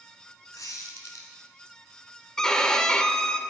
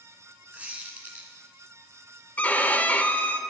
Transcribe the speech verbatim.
(no speech)